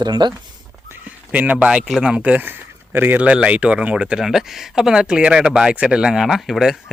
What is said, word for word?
കൊടുത്തിട്ടുണ്ട്. പിന്നെ ബാക്കിൽ നമുക്ക് റിയറിൽ ലൈറ്റ് ഒരെണ്ണം കൊടുത്തിട്ടുണ്ട്. അപ്പോൾ നല്ല ക്ലിയർ ആയിട്ട് ബാക്ക് സൈഡ് എല്ലാം കാണാം. ഇവിടെ